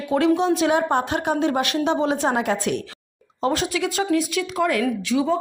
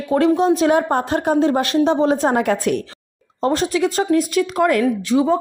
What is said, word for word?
করিমগঞ্জ জেলার পাথারকান্দির বাসিন্দা বলে জানা গেছে। অবশ্য চিকিৎসক নিশ্চিত করেন যুবক